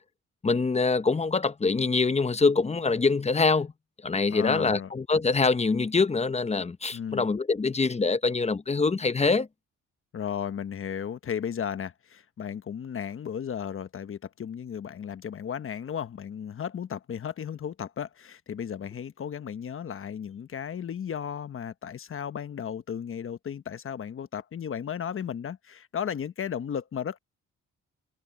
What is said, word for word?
Mình, ờ, cũng hông có tập luyện gì nhiều nhưng mà hồi xưa cũng, gọi là, dân thể thao, dạo này thì đó là Ờ. không có thể thao nhiều như trước nữa nên là bắt đầu Ừm. mình mới tìm tới gym để coi như là một cái hướng thay thế. Rồi, mình hiểu. Thì bây giờ nè, bạn cũng nản bữa giờ rồi tại vì tập chung với người bạn làm cho bạn quá nản, đúng hông? Bạn hết muốn tập đi, hết cái hứng thú tập á, thì bây giờ bạn hãy cố gắng bạn nhớ lại những cái lý do mà tại sao ban đầu từ ngày đầu tiên tại sao bạn vô tập, giống như bạn mới nói với mình đó, đó là những cái động lực mà rất